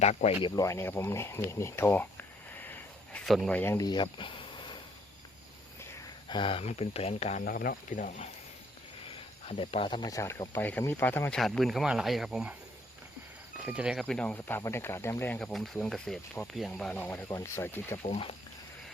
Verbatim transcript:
ดักไว้เรียบร้อยนี่ครับผมนี่นี่นี่โทรสนไว้ยังดีครับอ่ามันเป็นแผนการนะครับเนาะพี่น้องได้ปลาธรรมชาติเข้าไปก็มีปลาธรรมชาติบึนเข้ามาหลายครับผมเป็นจะได้ครับพี่น้องสภาพบรรยากาศแจ่มแรงครับผมสวนเกษตรพอเพียงบ้านนองวัฒกรสอยจิตครับผม